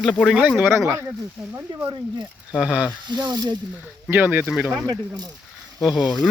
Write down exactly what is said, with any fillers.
இல்ல போடுவீங்களா இங்க வராங்களா வண்டி வரும் இங்க ஆஹா இங்க வந்து ஏத்தி போய்டுவாங்க இங்க வந்து ஏத்தி போய்டுவாங்க ஓஹோ